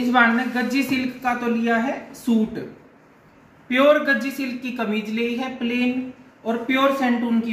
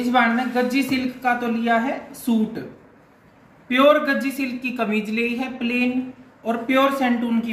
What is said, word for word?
इस बार में गज्जी सिल्क का तो लिया है सूट, प्योर गज्जी सिल्क की कमीज ली है प्लेन, और प्योर सेंटून की